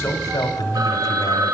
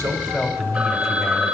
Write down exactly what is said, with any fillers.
So felt the need to manage